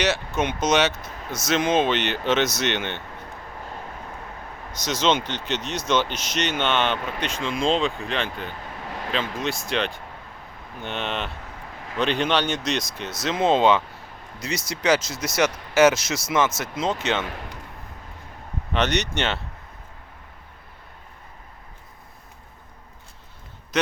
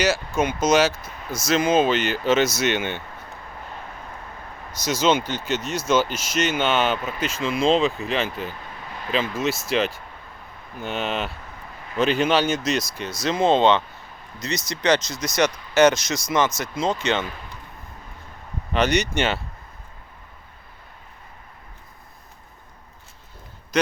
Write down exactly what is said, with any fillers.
Є комплект зимової резини. Сезон тільки їздила і ще й на практично нових, гляньте, прям блистять. Е, оригінальні диски. Зимова двісті п'ять шістдесят ар шістнадцять Nokian, а літня